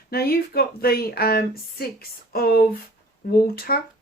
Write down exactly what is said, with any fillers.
Now you've got the um, Six of Water